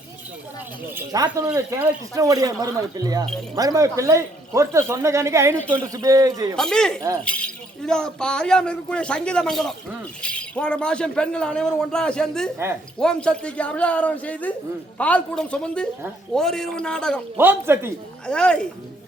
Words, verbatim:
சாத்தனூர் தேவை கிருஷ்ணனுடைய மருமக பிள்ளையா? மருமக பிள்ளை பொறுத்த சொன்ன காணிக்கு ஐநூத்தி ஒன்று சுபே செய்யும். தம்பி இதோ அறியாமல் இருக்கக்கூடிய சங்கீத மங்கலம் போன மாசம் பெண்கள் அனைவரும் ஒன்றாக சேர்ந்து ஓம் சக்திக்கு அபிஷேகம் செய்து பால் கூடம் சுமந்து ஓரிரவு நாடகம். ஓம் சக்தி